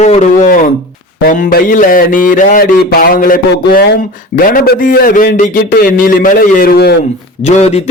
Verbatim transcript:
போடுவோம். பம்பையில நீராடி பாவங்களை போக்குவோம். கணபதியை வேண்டிக்கிட்டு நீலிமலை ஏறுவோம். ஜோதி